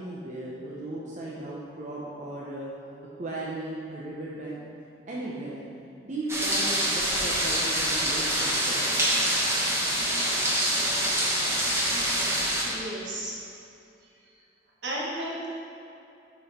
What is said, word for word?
anywhere, a roadside outcrop or a quarry, a riverbed, anywhere. These Yes. And like